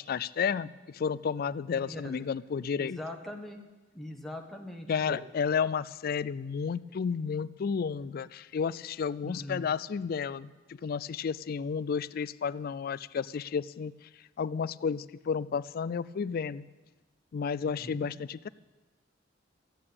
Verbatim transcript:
as terras que foram tomadas dela, se eu não me engano, por direito. Exatamente, exatamente. Cara, ela é uma série muito, muito longa. Eu assisti alguns uhum. pedaços dela. Tipo, não assisti assim, um, dois, três, quatro, não. Eu acho que eu assisti assim, algumas coisas que foram passando e eu fui vendo. Mas eu achei bastante interessante.